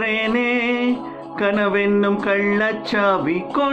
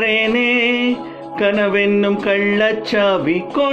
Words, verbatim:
கனவென்னும் கள்ளச்சாவி